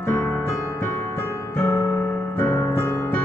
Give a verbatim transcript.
(no speech)